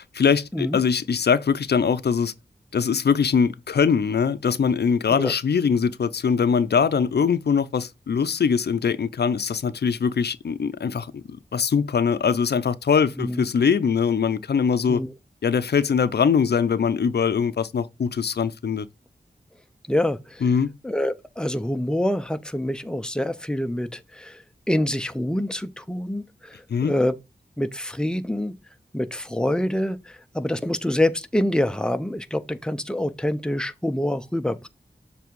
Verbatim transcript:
Vielleicht äh, Mhm. also, ich ich sage wirklich dann auch, dass es das ist wirklich 'n Können, ne? Dass man in grade Ja. schwierigen Situationen, wenn man da dann irgendwo noch was Lustiges entdecken kann, ist das natürlich wirklich 'n einfach was super, ne? Also, ist einfach toll für Mhm. fürs Leben, ne? Und man kann immer so, Mhm. ja, der Fels in der Brandung sein, wenn man überall irgendwas noch Gutes dran findet. Ja, Mhm. äh, also, Humor hat für mich auch sehr viel mit in sich ruhen zu tun, Mhm. äh, mit Frieden, mit Freude, aber das musst du selbst in dir haben. Ich glaube, dann kannst du authentisch Humor rüberbr